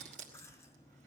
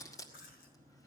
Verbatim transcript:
(no speech)